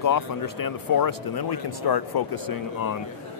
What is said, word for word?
off, understand the forest, and then we can start focusing on